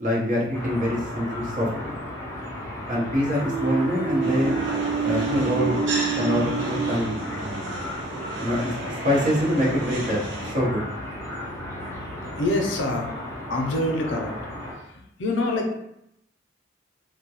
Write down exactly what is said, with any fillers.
like we are eating very simply softly. And pizza is small, you know, and they uh, you know, roll on our food and you know, spices will make it very taste so good. Yes, uh, absolutely correct. You know, like